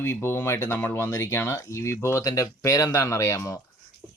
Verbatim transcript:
വിഭവമായിട്ട് നമ്മൾ വന്നിരിക്കുകയാണ്. ഈ വിഭവത്തിൻ്റെ പേരെന്താണെന്ന് അറിയാമോ?